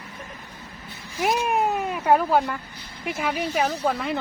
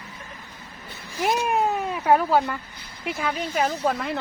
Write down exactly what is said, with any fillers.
เฮ้ไปเอาลูกบอลมาพี่ชาวิ่งไปเอาลูกบอลมาให้หนู